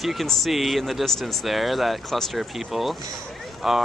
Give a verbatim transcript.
You can see in the distance there that cluster of people are